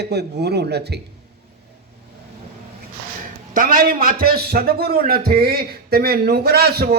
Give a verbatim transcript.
કોઈ ગુરુ નથી, તમારી માથે સદગુરુ નથી, તમે નુગરા છો,